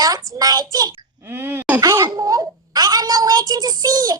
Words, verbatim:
That's my tick. Mm. I am no, I am now waiting to see